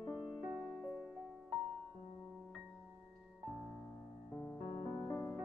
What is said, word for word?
(no speech)